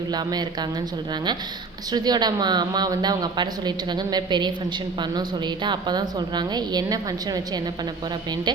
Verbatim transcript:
இல்லாமல் இருக்காங்கன்னு சொல்கிறாங்க. ஸ்ருதியோட அம்மா அம்மா வந்து அவங்க அப்பாட்ட சொல்லிட்டு இருக்காங்க, இந்த மாதிரி பெரிய ஃபங்க்ஷன் பண்ணணும் சொல்லிட்டு. அப்போ தான் சொல்கிறாங்க, என்ன ஃபங்க்ஷன் வச்சு என்ன பண்ண போகிற அப்படின்ட்டு.